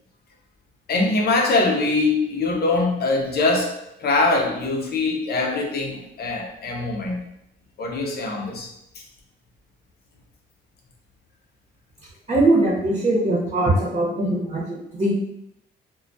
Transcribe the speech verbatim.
In Himachal, we you don't uh, just travel; you feel everything uh, a moment. What do you say on this? I would appreciate your thoughts about the Himachal trip.